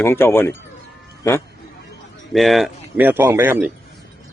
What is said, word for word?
ของเจ้าบ่นี่ฮะแม่แม่ท้องไปครับนี่